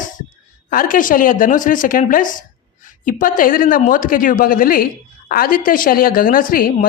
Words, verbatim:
R K ಶಾಲೆಯ Dhanushree second place. ಇಪ್ಪತ್ತೈದರಿಂದ ಮೂವತ್ತು ಕೆ ಜಿ ವಿಭಾಗದಲ್ಲಿ ಆದಿತ್ಯ ಶಾಲೆಯ ಗಗನಶ್ರೀ